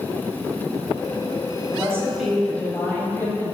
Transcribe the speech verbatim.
Blessed be the divine goodness